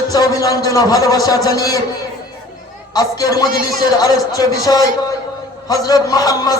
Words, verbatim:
অভিনন্দন ও ভালোবাসা জানিয়ে আজকের মজলিসের আলোচ্য বিষয় হযরত মুহাম্মদ